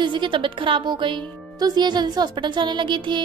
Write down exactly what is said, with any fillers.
जिया की तबीयत खराब हो गई तो जिया जल्दी से हॉस्पिटल जाने लगी थी।